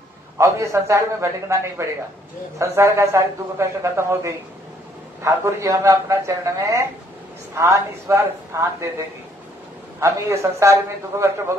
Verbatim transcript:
अब ये संसार में भटकना नहीं पड़ेगा, संसार का सारे दुख कष्ट खत्म हो गई। ठाकुर जी हमें अपना चरण में स्थान, इस बार स्थान दे देंगे। हमें ये संसार में दुख कष्ट